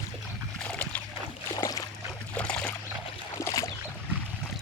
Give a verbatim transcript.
(no speech)